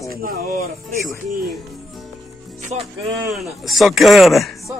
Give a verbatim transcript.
Na hora, fresquinho. Só cana. Só cana. Só